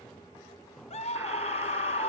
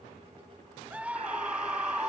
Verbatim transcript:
(no speech)